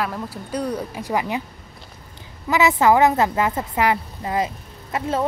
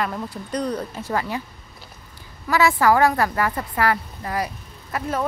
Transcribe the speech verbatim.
Máy một chấm bốn anh chị bạn nhé. Mazda sáu đang giảm giá sập sàn. Đấy, cắt lỗ